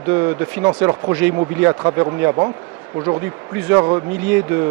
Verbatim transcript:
de, de financer leurs projets immobiliers à travers Omnia Bank. Aujourd'hui, plusieurs milliers de